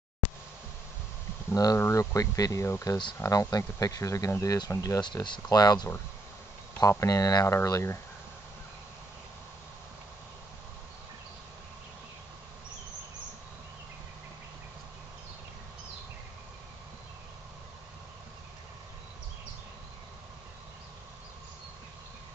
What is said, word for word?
Another real quick video, because I don't think the pictures are going to do this one justice. The clouds were popping in and out earlier.